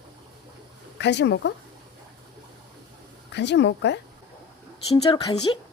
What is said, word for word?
간식 먹어? 간식 먹을까요? 진짜로 간식?